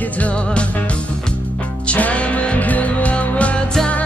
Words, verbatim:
guitar, chime and cool one more time.